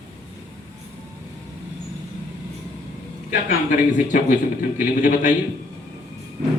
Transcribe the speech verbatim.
क्या काम करेंगे शिक्षा को संगठन के लिए, मुझे बताइए।